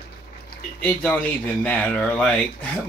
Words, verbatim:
it don't even matter. Like,